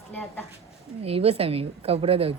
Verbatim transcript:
आता हे बस आम्ही कपडा धावतो.